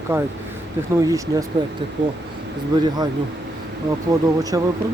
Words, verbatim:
Технологічні аспекти по зберіганню плодово-овочевої продукції.